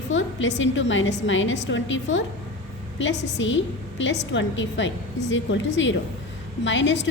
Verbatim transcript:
four plus into minus minus twenty-four plus c plus twenty-five is equal to zero. Minus two